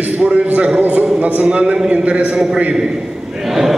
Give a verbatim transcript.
Створюють загрозу національним інтересам України.